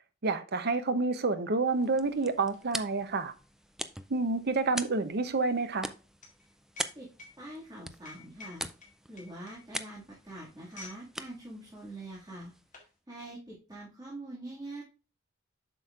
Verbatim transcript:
อยากจะให้เขามีส่วนร่วมด้วยวิธีออฟไลน์อะค่ะอืมกิจกรรมอื่นที่ช่วยไหมคะติดป้ายข่าวสารค่ะหรือว่ากระดานประกาศนะคะตามชุมชนเลยอะค่ะให้ติดตามข้อมูลง่าย